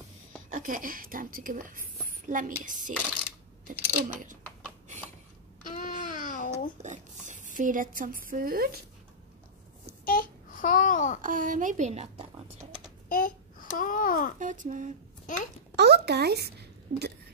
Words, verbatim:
Okay, time to give it. Let me see. Oh my god. Ow. Let's feed it some food. It hot. Uh, maybe not that one. It hot. No, it's not. Eh? Oh, look, guys.